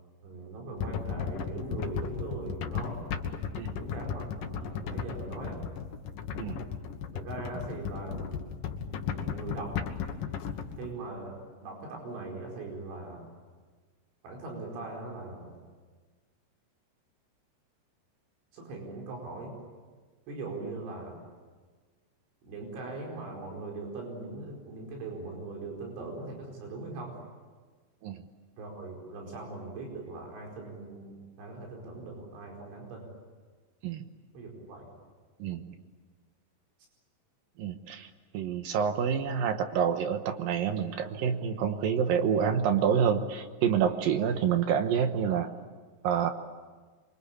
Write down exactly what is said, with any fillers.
Nói về quan hệ giữa người với người nó phức tạp lắm. Bây giờ mình nói à, thực ra thì là người đọc khi mà đọc cái tập này thì là bản thân người ta đó là xuất hiện những câu hỏi, ví dụ như là những cái mà mọi người đều tin, những, những cái điều mọi người đều tin tưởng thì có thực sự đúng hay không? Ừ. Rồi làm sao mà mình biết được là ai tin đáng thể tin tưởng được, ai không đáng tin? Ừ. Ví dụ như vậy. Ừ. Ừ. Thì so với hai tập đầu thì ở tập này á, mình cảm giác như không khí có vẻ u ám tăm tối hơn. Khi mình đọc truyện á, thì mình cảm giác như là à,